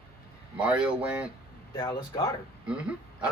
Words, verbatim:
Mario went Dallas Goedert. Mm-hmm.